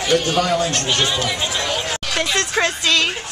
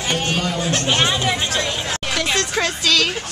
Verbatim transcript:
The violins at this point. This is Christy.